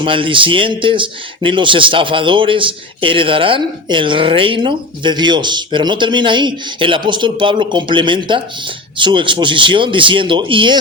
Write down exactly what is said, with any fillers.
maldicientes ni los estafadores heredarán el reino de Dios. Pero no termina ahí. El apóstol Pablo complementa su exposición diciendo, y es